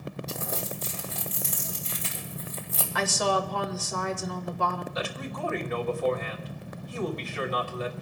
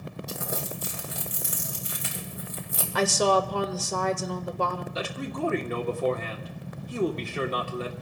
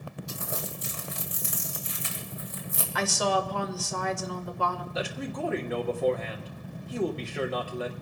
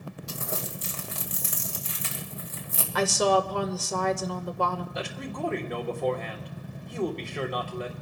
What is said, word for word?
I saw upon the sides and on the bottom. Let Grigori know beforehand. He will be sure not to let